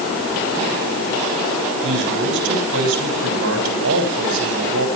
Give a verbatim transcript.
Use Wisdom Wisdom Premier to all quizzing level